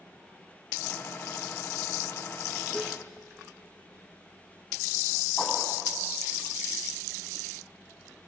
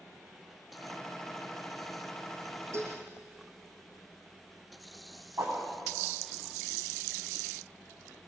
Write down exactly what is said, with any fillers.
(no speech)